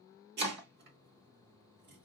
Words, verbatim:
(no speech)